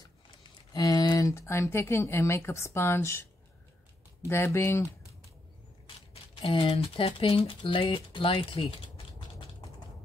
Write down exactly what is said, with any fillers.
And I'm taking a makeup sponge, dabbing and tapping lightly